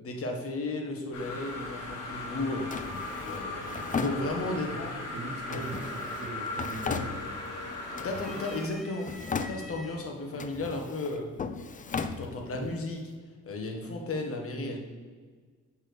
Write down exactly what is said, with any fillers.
Des cafés, le soleil, les enfants qui jouent. Donc vraiment des exactement. Cette ambiance un peu familiale, un peu. Tu entends de la musique, il y a une fontaine, la mairie.